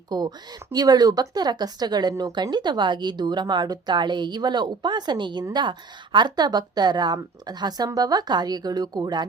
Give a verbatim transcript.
ಇವಳು ಭಕ್ತರ ಕಷ್ಟಗಳನ್ನು ಖಂಡಿತವಾಗಿ ದೂರ ಮಾಡುತ್ತಾಳೆ. ಇವಳ ಉಪಾಸನೆಯಿಂದ ಅರ್ಥ ಭಕ್ತರ ಅಸಂಭವ ಕಾರ್ಯಗಳು ಕೂಡ